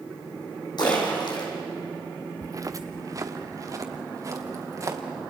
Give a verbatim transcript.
(no speech)